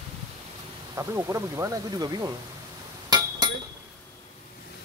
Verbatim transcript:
Tapi ngukurnya bagaimana? Gue juga bingung.